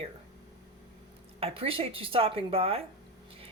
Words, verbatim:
here. I appreciate you stopping by.